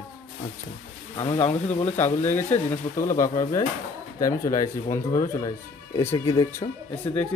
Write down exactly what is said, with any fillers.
আচ্ছা, আমি আমাকে শুধু বলেছে আগুন লেগে গেছে, জিনিসপত্রগুলো বার করবে, তাই আমি চলে আসছি, বন্ধুভাবে চলে আসছি। এসে কি দেখছো? এসে দেখছি